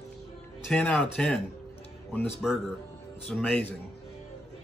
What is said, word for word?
ten out of ten on this burger. It's amazing.